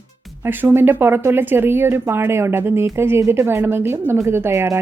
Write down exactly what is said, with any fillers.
മഷ്റൂമിൻ്റെ പുറത്തുള്ള ചെറിയൊരു പാടയുണ്ട്, അത് നീക്കം ചെയ്തിട്ട് വേണമെങ്കിലും നമുക്കിത് തയ്യാറാക്കാം.